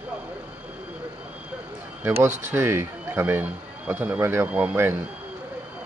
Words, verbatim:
There was two coming. I don't know where the other one went.